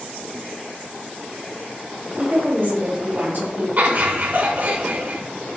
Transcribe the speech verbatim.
Io come se ne ricaccia qui.